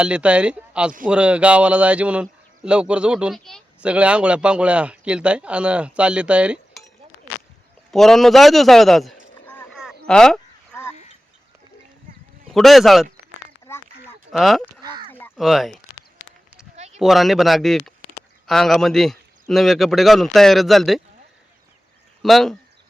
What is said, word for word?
चालली तयारी आज पोरं गावाला जायची म्हणून लवकरच उठून सगळे आंघोळ्या पांघोळ्या केलताय आणि चालली तयारी. पोरांनो जायचो शाळेत आज? हा कुठं आहे शाळेत? हा होय. पोरांनी पण अगदी अंगामध्ये नवे कपडे घालून तयारच झालते. मग